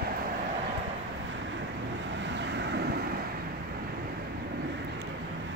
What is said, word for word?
(no speech)